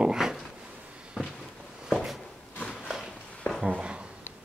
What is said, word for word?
O. O.